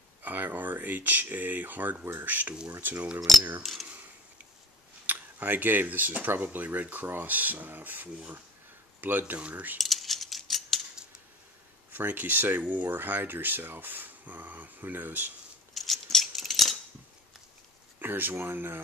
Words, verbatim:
I R H A hardware store. It's an older one there. I gave, this is probably Red Cross uh, for blood donors. Frankie say war, hide yourself. Uh, who knows? Here's one. Uh,